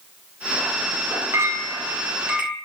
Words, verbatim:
(no speech)